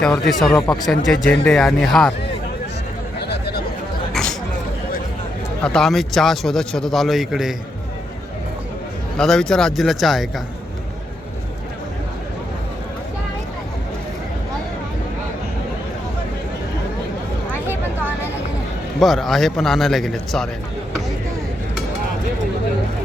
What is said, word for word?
त्यावरती सर्व पक्षांचे झेंडे आणि हार. आता आम्ही चहा शोधत शोधत आलो इकडे. दादा विचारा आजीला चहा आहे का? बरं आहे पण आणायला गेले. चालेल.